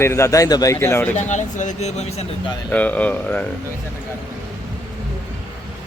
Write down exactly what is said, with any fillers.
இருந்தா தான் இந்த பைக் எல்லாம் ஓடும்.